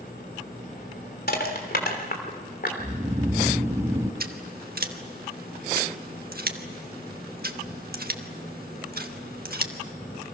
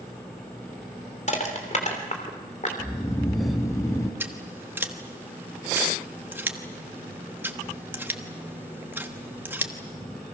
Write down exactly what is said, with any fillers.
(no speech)